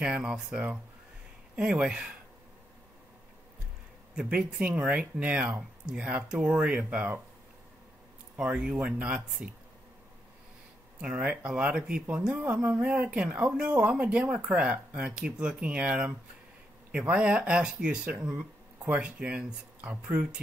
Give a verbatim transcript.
channel. So anyway, the big thing right now you have to worry about, are you a Nazi? Alright, a lot of people, no, I'm American. Oh no, I'm a Democrat. And I keep looking at them. If I ask you certain questions, I'll prove to you